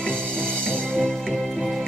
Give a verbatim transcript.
(no speech)